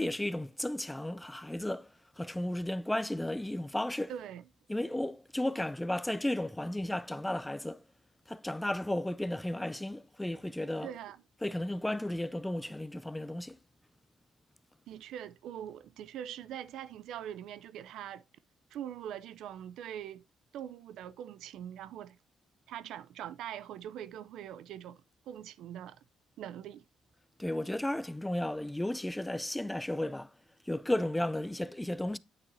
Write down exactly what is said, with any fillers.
也是一种增强孩子和宠物之间关系的一种方式。对，因为我就我感觉吧，在这种环境下长大的孩子，他长大之后会变得很有爱心，会会觉得会可能更关注这些动动物权利这方面的东西。的确，我的确是在家庭教育里面就给他注入了这种对动物的共情，然后他长长大以后就会更会有这种共情的能力。对，我觉得这还是挺重要的，尤其是在现代社会吧，有各种各样的一些一些东西，